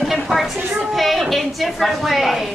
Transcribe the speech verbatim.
You can participate in different ways.